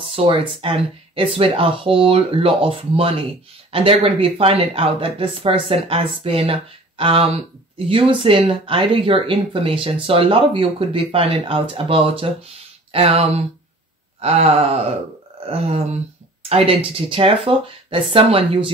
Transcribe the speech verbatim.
sorts, and it's with a whole lot of money. And they're going to be finding out that this person has been um, using either your information. So a lot of you could be finding out about um, uh, um, identity theft, that someone used